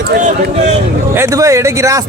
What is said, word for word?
এই তো ভাই, এটা কি রাস্তা?